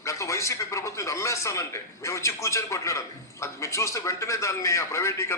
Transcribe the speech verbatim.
గత వైసీపీ ప్రభుత్వం నమ్మేస్తానంటే మేము వచ్చి కూర్చొని కొట్లాడాలి. అది మీరు చూస్తే వెంటనే దాన్ని ఆ ప్రైవేటీకరణ